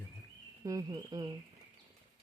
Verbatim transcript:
Mm-hmm.